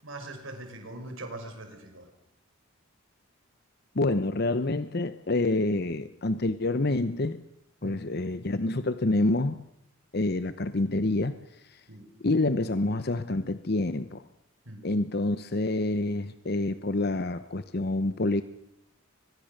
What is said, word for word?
más específico, un nicho más específico. Bueno, realmente eh, anteriormente, pues eh, ya nosotros tenemos eh, la carpintería y la empezamos hace bastante tiempo. Mm. Entonces, eh, por la cuestión política,